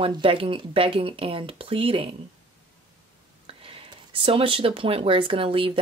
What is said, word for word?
one begging, begging and pleading. So much to the point where it's going to leave them